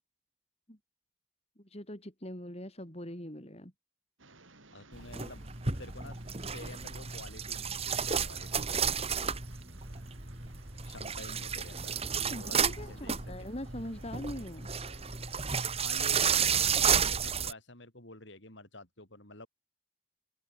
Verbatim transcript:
मुझे तो जितने मिले हैं सब बुरे ही मिले हैं। और तूने मतलब तेरे को ना तेरे अंदर वो क्वालिटी नहीं है, जो बुरे वाले को क्षमता ही नहीं है तेरे अंदर। मुझे क्या जैसे चाहता है, मैं समझदार नहीं हूँ। हाँ ये है, जैसे तू ऐसा मेरे को बोल रही है कि मर जात के ऊपर मतलब